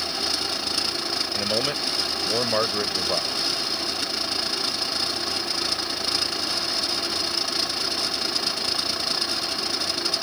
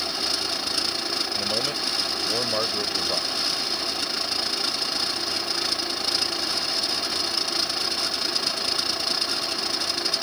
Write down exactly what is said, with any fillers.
In a moment, more Margaret revives.